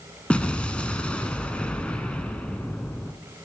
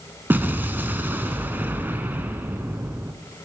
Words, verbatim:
(no speech)